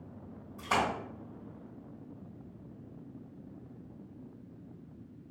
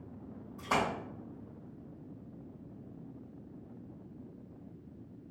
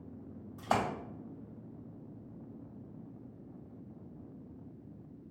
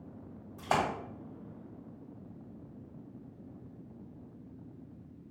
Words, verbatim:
(no speech)